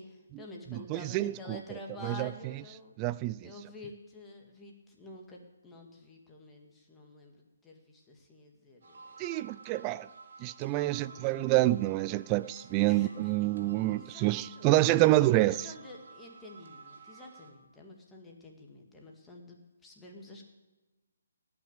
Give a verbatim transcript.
Pelo menos quando Depois estava em no desculpa, também já fiz, teletrabalho, já fiz eu isso, já fiz. vi-te, vi-te, nunca não te vi, pelo menos não me lembro de ter visto assim a dizer. Sim, porque pá, isto também a gente vai mudando, não é? A gente vai percebendo, hum, as pessoas- toda a gente É uma amadurece. questão de entendimento, exatamente. É uma questão de entendimento, é uma questão de percebermos as